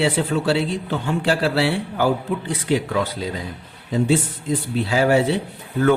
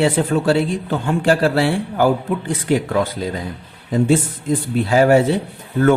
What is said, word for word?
कैसे फ्लो करेगी, तो हम क्या कर रहे हैं, आउटपुट इसके क्रॉस ले रहे हैं, and this is behave as a low